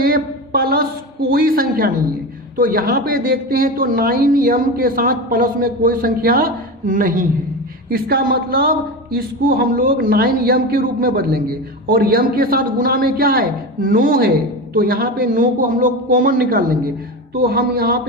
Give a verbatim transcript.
ए plus कोई संख्या नहीं है, तो यहाँ पे देखते हैं तो नाइन एम के साथ प्लस में कोई संख्या नहीं है। इसका मतलब इसको हम लोग नाइन एम के रूप में बदलेंगे और एम के साथ गुना में क्या है, नौ है, तो यहाँ पे नौ को हम लोग कॉमन निकाल लेंगे। तो हम यहाँ पे